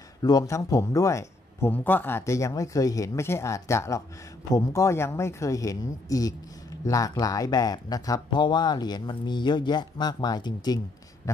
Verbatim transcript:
รวมทั้งผมด้วยผมก็อาจจะยังไม่เคยเห็นไม่ใช่อาจจะหรอกผมก็ยังไม่เคยเห็นอีกหลากหลายแบบนะครับเพราะว่าเหรียญมันมีเยอะแยะมากมายจริงๆ